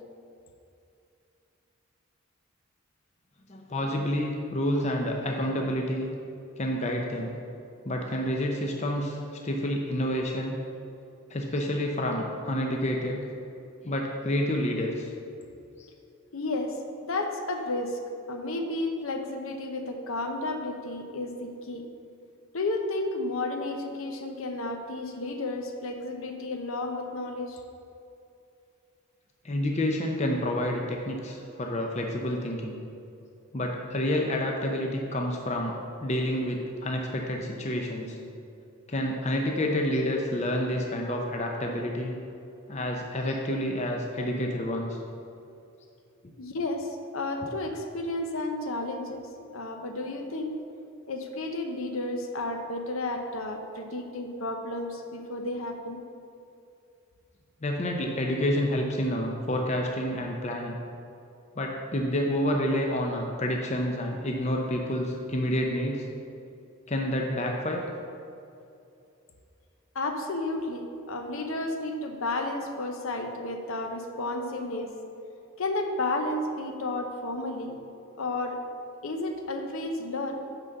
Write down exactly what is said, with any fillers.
Possibly, rules and accountability can guide them, but can rigid systems stifle innovation, especially from uneducated but creative leaders? Yes, that's a risk. Uh, maybe flexibility with accountability is the key. Do you think modern education can now teach leaders flexibility along with knowledge? Education can provide techniques for uh, flexible thinking, but real adaptability comes from dealing with unexpected situations. Can uneducated leaders learn this kind of adaptability as effectively as educated ones? Yes, uh, through experience and challenges. Uh, but do you think educated leaders are better at uh, predicting problems before they happen? Definitely, education helps in uh, forecasting and planning, but if they over rely on uh, predictions and ignore people's immediate needs, can that backfire? Absolutely. Uh, leaders need to balance foresight with uh, responsiveness. Can that balance be taught formally, or is it always learned?